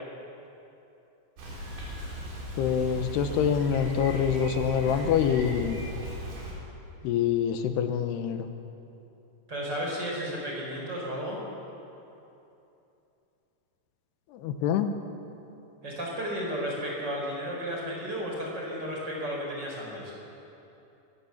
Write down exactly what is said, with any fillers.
Pues yo estoy en alto riesgo según el banco y, y estoy perdiendo dinero. ¿Pero sabes si es ese ese pe quinientos o algo? ¿Qué? ¿Estás perdiendo respecto al dinero que le has metido o estás perdiendo respecto a lo que tenías antes?